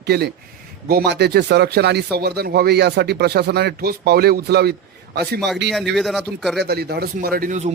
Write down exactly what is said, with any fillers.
केले. गोमातेचे संरक्षण आणि संवर्धन व्हावे यासाठी प्रशासनाने ठोस पावले उचलावीत अशी मागणी या निवेदनातून करण्यात आली. धाडस मराठी न्यूज